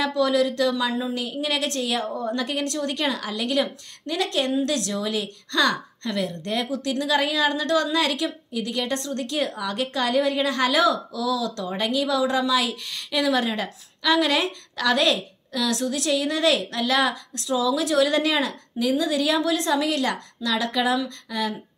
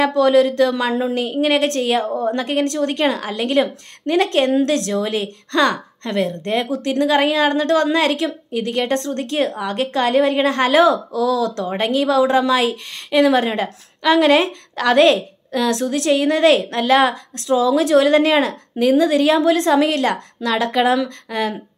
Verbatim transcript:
പോലൊരുത്ത് മണ്ണുണ്ണി ഇങ്ങനെയൊക്കെ ചെയ്യാ എന്നൊക്കെ ഇങ്ങനെ ചോദിക്കുകയാണ്. അല്ലെങ്കിലും നിനക്ക് എന്ത് ജോലി? ഹാ വെറുതെ കുത്തിരുന്ന് കറങ്ങി നടന്നിട്ട് വന്നായിരിക്കും. ഇത് കേട്ട ശ്രുതിക്ക് ആകെ കാലി വരികയാണ്. ഹലോ ഓ തുടങ്ങി പൗഡറമ്മായി എന്ന് പറഞ്ഞോണ്ട് അങ്ങനെ അതെ ശ്രുതി ചെയ്യുന്നതേ നല്ല സ്ട്രോങ് ജോലി തന്നെയാണ്. നിന്ന് തിരിയാൻ പോലും സമയമില്ല. നടക്കണം,